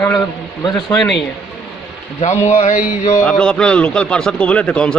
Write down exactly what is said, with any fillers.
हम लोग मतलब सोए नहीं है, जाम हुआ है। ये जो आप लोग अपना लोकल पार्षद को बोले थे कौन सा